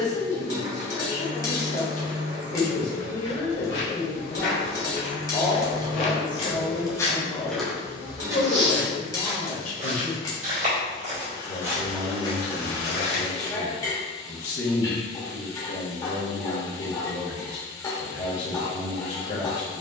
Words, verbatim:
It was clear that they would last all of the snow and ice. Whoa, watch. Watching on this and that's it seems to be from one being capable of having on these cracks.